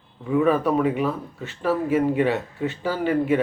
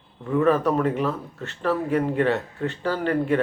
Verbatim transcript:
இப்படி கூட அர்த்தம் பண்ணிக்கலாம். கிருஷ்ணன் என்கிற கிருஷ்ணன் என்கிற